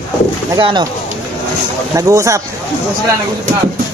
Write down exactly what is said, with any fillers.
Nagano? Nag-uusap. Nag-uusap lang, nag-uusap lang.